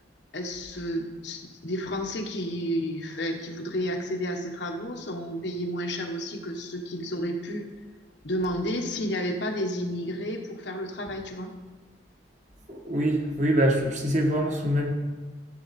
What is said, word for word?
Est-ce des Français qui, qui voudraient accéder à ces travaux sont payés moins cher aussi que ce qu'ils auraient pu demander s'il n'y avait pas des immigrés pour faire le travail, tu vois? Oui, oui, bah, je- si c'est vraiment sous le même